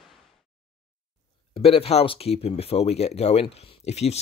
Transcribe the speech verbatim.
A bit of housekeeping before we get going. If you've